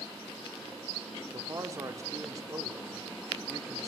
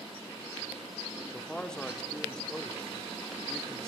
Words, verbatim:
So far as I can, oh, we can